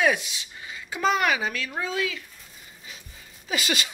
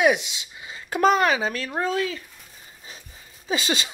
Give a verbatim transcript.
this? Come on, I mean, really? This is...